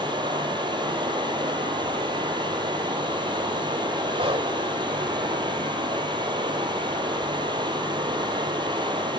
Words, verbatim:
(no speech)